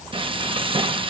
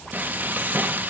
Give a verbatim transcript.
(no speech)